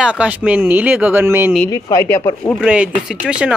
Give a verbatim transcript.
आकाश में, नीले गगन में, नीली काइटिया पर उड़ रहे जो सिचुएशन